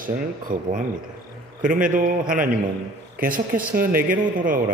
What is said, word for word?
것은 거부합니다. 그럼에도 하나님은 계속해서 내게로 돌아오라